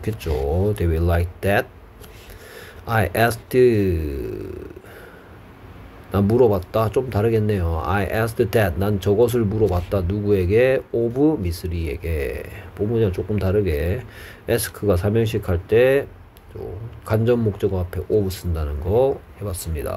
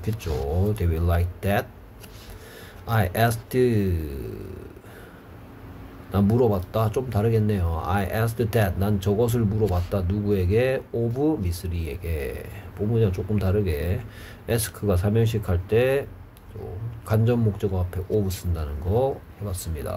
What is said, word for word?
그죠? They will like that. I asked. 난 물어봤다. 좀 다르겠네요. I asked that. 난 저것을 물어봤다. 누구에게? of 미스 리에게. 부분이 조금 다르게. ask가 삼형식 할 때 간접 목적어 앞에 of 쓴다는 거 해봤습니다.